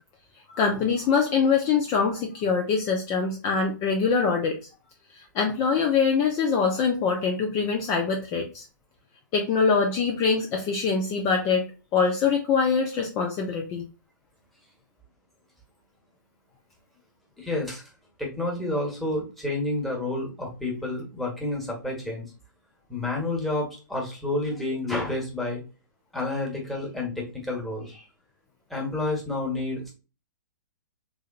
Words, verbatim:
Companies must invest in strong security systems and regular audits. Employee awareness is also important to prevent cyber threats. Technology brings efficiency, but it also requires responsibility. Yes, technology is also changing the role of people working in supply chains. Manual jobs are slowly being replaced by analytical and technical roles. Employees now need